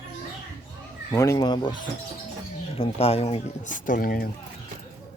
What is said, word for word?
Morning mga boss. Meron tayong i-install ngayon.